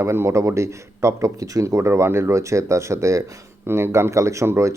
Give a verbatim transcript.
মোটামুটি top top কিছু incubator bundle রয়েছে, তার সাথে গান কালেকশন রয়েছে।